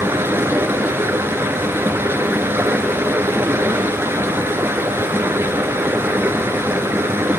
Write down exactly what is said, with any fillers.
(no speech)